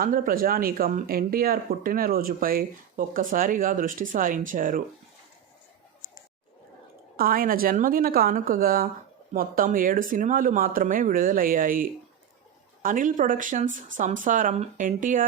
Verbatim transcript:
ఆంధ్ర ప్రజానీకం ఎన్టీఆర్ పుట్టినరోజుపై ఒక్కసారిగా దృష్టి సారించారు. ఆయన జన్మదిన కానుకగా మొత్తం ఏడు సినిమాలు మాత్రమే విడుదలయ్యాయి. అనిల్ ప్రొడక్షన్స్ సంసారం, ఎన్టీఆర్